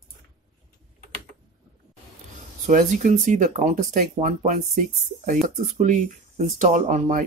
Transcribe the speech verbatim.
So as you can see, the Counter Strike one point six is successfully installed on my